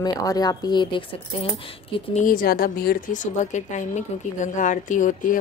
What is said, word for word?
में। और यहाँ पे ये देख सकते हैं कितनी ज़्यादा भीड़ थी सुबह के टाइम में, क्योंकि गंगा आरती होती है।